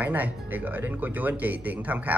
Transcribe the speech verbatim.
máy này để gửi đến cô chú anh chị tiện tham khảo.